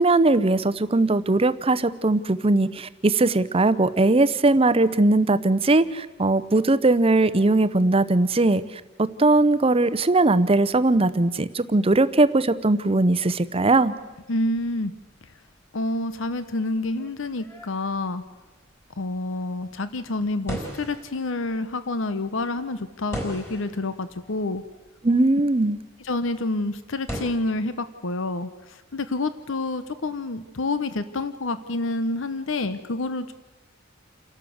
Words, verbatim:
수면을 위해서 조금 더 노력하셨던 부분이 있으실까요? 뭐 에이에스엠알을 듣는다든지 어 무드 등을 이용해 본다든지 어떤 거를 수면 안대를 써 본다든지 조금 노력해 보셨던 부분이 있으실까요? 음. 어 잠에 드는 게 힘드니까 어 자기 전에 뭐 스트레칭을 하거나 요가를 하면 좋다고 얘기를 들어 가지고 음. 자기 전에 좀 스트레칭을 해 봤고요. 근데 그것도 쪼끔 도움이 됐던 것 같기는 한데 그거를 좀